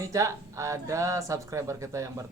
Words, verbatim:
Ini Cak, ada subscriber kita yang bertanya